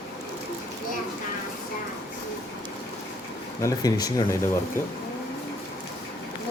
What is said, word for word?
നല്ല ഫിനിഷിംഗ് ആണ് ഇതിൻ്റെ വർക്ക്.